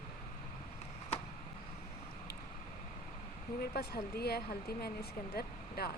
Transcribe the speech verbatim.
ये मेरे पास हल्दी है, हल्दी मैंने इसके अंदर डाल